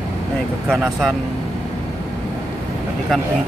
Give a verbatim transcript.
Nih keganasan ikan buntal.